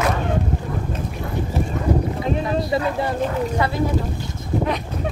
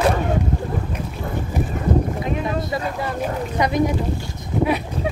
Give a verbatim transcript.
Ayun yung dami-dami. Sabi niya doon.